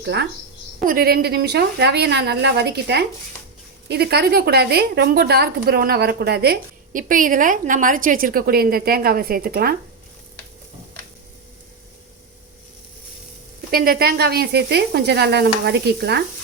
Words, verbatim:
ஒரு ரெண்டு நிமிஷம் ரவையை நான் நல்லா வதக்கிட்டேன். இது கருகக்கூடாது, ரொம்ப டார்க் ப்ரௌனாக வரக்கூடாது. இப்போ இதில் நம்ம அரைச்சி வச்சுருக்கக்கூடிய இந்த தேங்காவை சேர்த்துக்கலாம். இப்போ இந்த தேங்காவையும் சேர்த்து கொஞ்சம் நல்லா நம்ம வதக்கிக்கலாம்.